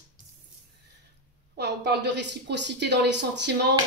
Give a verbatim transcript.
Ouais, on parle de réciprocité dans les sentiments.